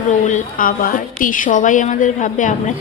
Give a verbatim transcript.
role আবার সবাই আমাদের ভাববে আমরা